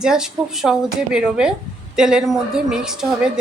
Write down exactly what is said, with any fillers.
Just খুব সহজে বেরোবে, তেলের মধ্যে মিক্সড হবে।